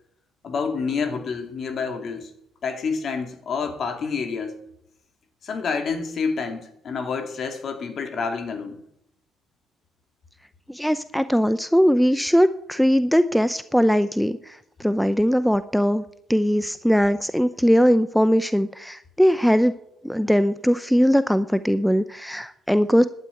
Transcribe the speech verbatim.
about near hotel, nearby hotels, taxi stands, or parking areas. Some guidance save times and avoid stress for people traveling alone. Yes, and also we should treat the guest politely, providing a water, tea, snacks, and clear information. They help them to feel the comfortable and good.